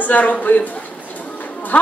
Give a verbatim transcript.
заробив.